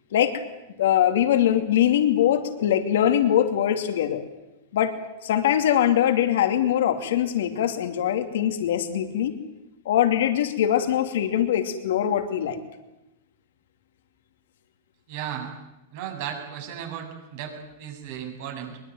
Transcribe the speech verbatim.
Like uh, we were le- leaning both, like learning both worlds together. But sometimes I wonder, did having more options make us enjoy things less deeply, or did it just give us more freedom to explore what we liked? Yeah, you know, that question about depth is uh, important.